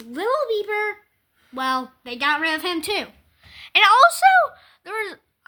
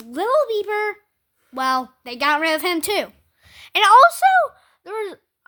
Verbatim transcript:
Little Beeper, well, they got rid of him too. And also, there was